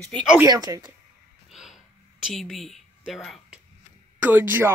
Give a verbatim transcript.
Speak. Okay, okay, okay. T B, they're out. Good job.